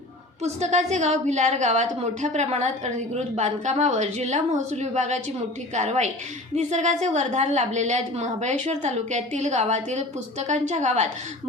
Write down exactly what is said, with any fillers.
पुस्तकाचे गाव भिलार गावात मोठ्या प्रमाणात अनधिकृत बांधकामावर जिल्हा महसूल विभागाची मोठी कारवाई। निसर्गाचे वरदान लाभलेल्या महाबळेश्वर तालुक्यातील गावातील पुस्तकांच्या गावात